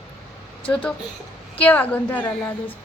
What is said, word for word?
જો તો કેવા ગંધારા લાગે છે.